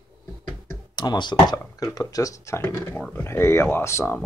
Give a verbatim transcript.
Almost to the top. Could have put just a tiny bit more, but hey, I lost some.